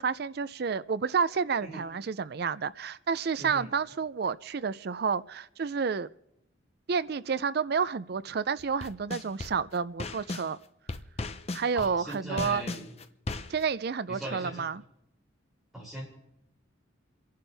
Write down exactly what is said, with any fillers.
发现就是我不知道现在的台湾是怎么样的，但是像当初我去的时候，就是遍地街上都没有很多车，但是有很多那种小的摩托车，还有很多。现在已经很多车了吗？哦，现